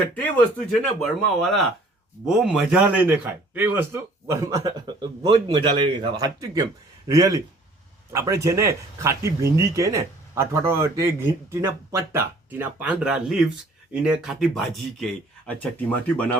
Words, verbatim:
તે વસ્તુ છે ને બર્મા વાળા બહુ મજા લઈને ખાય, તે વસ્તુ બર્મા બહુ જ મજા લઈને ખાય. સાચું કેમ રિયલી આપણે છે ને ખાટી ભીંડી કહે ને અથવા તો તે તેના પત્તા તેના પાંદડા લીવ્સ એને ખાટી ભાજી કહે. અચ્છા ટીમાંથી બનાવ